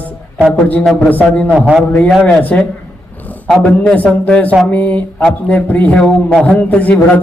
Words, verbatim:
ઠાકોરજીના પ્રસાદીનો હાર લઈ આવ્યા છે. આ બંને સંતોએ સ્વામી આપને પ્રિય એવું મહંતજી વ્રત